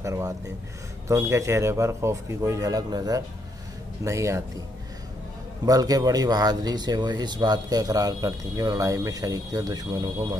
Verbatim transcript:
करवाते हैं तो उनके चेहरे पर खौफ की कोई झलक नज़र नहीं आती, बल्कि बड़ी बहादुरी से वो इस बात का इकरार करती हैं कि लड़ाई में शरीक थी और दुश्मनों को